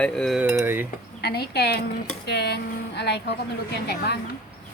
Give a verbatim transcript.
เอ่ยอันนี้แกงแกงอะไรเขาก็ไม่รู้แกงไก่บ้านมั้ง